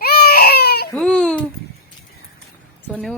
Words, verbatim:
Ooh. So new.